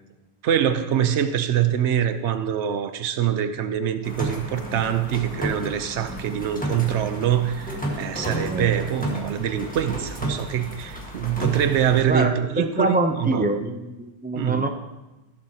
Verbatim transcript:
Quello che come sempre c'è da temere quando ci sono dei cambiamenti così importanti che creano delle sacche di non controllo eh, sarebbe oh, la delinquenza, non so, che potrebbe avere dei Guarda, pericoli pensavo o no? anch'io, non Mm. ho